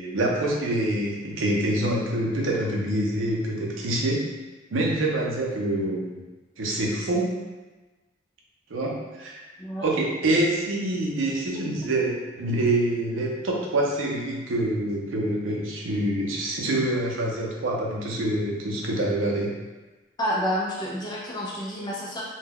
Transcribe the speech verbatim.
L'approche qui est, que, que les gens peut, peut être un peu biaisée, peut-être cliché, mais je ne vais pas dire que, que c'est faux. Tu vois? Ouais. Ok, et si, et si tu me disais les, les top trois séries que, que, que tu. Si tu veux choisir trois parmi tout ce, tout ce que tu as regardé. Ah, bah, je te, directement, je te dis, ma sœur